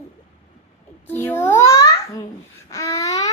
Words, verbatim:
Q.